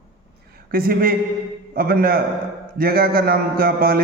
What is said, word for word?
किसी भी अपन जगह का नाम का पहले